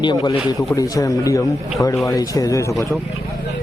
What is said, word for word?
Medium quality ટુકડી છે, medium ભડવાળી છે, જોઈ શકો છો।